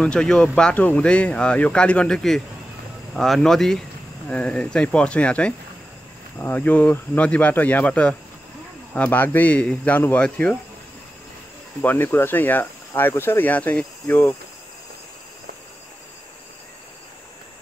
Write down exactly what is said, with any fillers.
हुन्छ यो बाटो हुँदै यो कालीगण्डकी नदी चाहिँ पर्छ। यहाँ चाहिँ यो नदीबाट यहाँबाट भाग्दै जानुभएको थियो भन्ने कुरा चाहिँ यहाँ आएको छ। र यहाँ चाहिँ यो